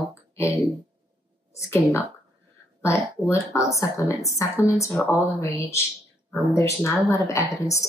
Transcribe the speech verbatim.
milk and skim milk. But what about supplements? Supplements are all the rage. Um, there's not a lot of evidence